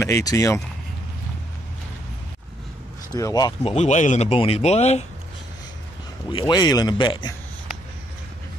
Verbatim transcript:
The A T M. Still walking, but we way in the boonies, boy. We way in the back.